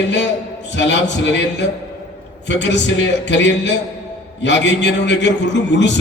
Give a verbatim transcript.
ሰላም ስለሌለ ፍቅር ከሌለ ያገኘነው ነገር ሁሉ ሙሉ